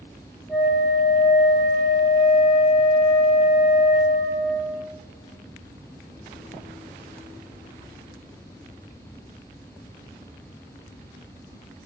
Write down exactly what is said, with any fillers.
(no speech)